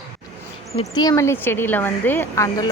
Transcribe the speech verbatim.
நித்தியமல்லி செடியில் வந்து அந்த